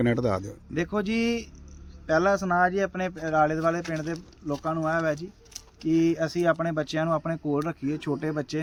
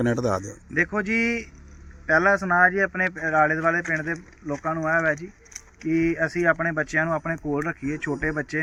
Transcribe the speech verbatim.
Net ਦਾ ਦਿਓ। ਦੇਖੋ ਜੀ ਪਹਿਲਾ ਸੁਣਾ ਜੀ ਆਪਣੇ ਆਲੇ ਦੁਆਲੇ ਪਿੰਡ ਦੇ ਲੋਕਾਂ ਨੂੰ ਆਇਆ ਵਾ ਜੀ ਕਿ ਅਸੀਂ ਆਪਣੇ ਬੱਚਿਆਂ ਨੂੰ ਆਪਣੇ ਕੋਲ ਰੱਖੀਏ। ਛੋਟੇ ਬੱਚੇ